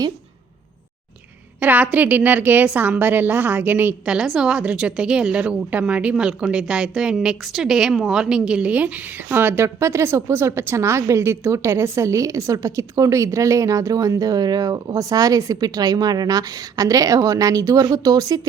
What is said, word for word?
ರಾತ್ರಿ ಡಿನ್ನರ್ಗೆ ಸಾಂಬಾರೆಲ್ಲ ಹಾಗೇ ಇತ್ತಲ್ಲ, ಸೊ ಅದ್ರ ಜೊತೆಗೆ ಎಲ್ಲರೂ ಊಟ ಮಾಡಿ ಮಲ್ಕೊಂಡಿದ್ದಾಯಿತು. ಆ್ಯಂಡ್ ನೆಕ್ಸ್ಟ್ ಡೇ ಮಾರ್ನಿಂಗ್ ಇಲ್ಲಿ ದೊಡ್ಡಪತ್ರೆ ಸೊಪ್ಪು ಸ್ವಲ್ಪ ಚೆನ್ನಾಗಿ ಬೆಳೆದಿತ್ತು ಟೆರೆಸಲ್ಲಿ. ಸ್ವಲ್ಪ ಕಿತ್ಕೊಂಡು ಇದರಲ್ಲೇ ಏನಾದರೂ ಒಂದು ಹೊಸ ರೆಸಿಪಿ ಟ್ರೈ ಮಾಡೋಣ ಅಂದರೆ ನಾನು ಇದುವರೆಗೂ ತೋರಿಸಿ